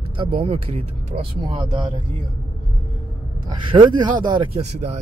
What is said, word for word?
Tá bom, meu querido. Próximo radar ali, ó. Tá cheio de radar aqui a cidade.